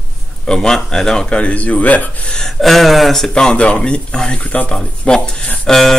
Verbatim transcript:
Au moins, elle a encore les yeux ouverts. Euh, c'est pas endormie en écoutant parler. Bon. Euh,